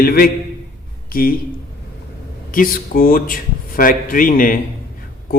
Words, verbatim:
railway की किस coach factory ने